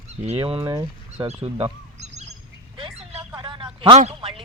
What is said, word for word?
ఏమున్నాయి సార్ చూద్దాం.